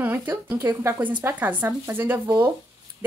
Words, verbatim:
muito em querer comprar coisinhas pra casa, sabe? Mas eu ainda vou